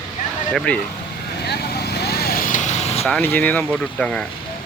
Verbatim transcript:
எப்படி சாணி கீனி தான் போட்டு விட்டாங்க.